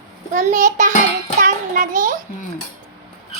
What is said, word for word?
Mummy टाकणार रे.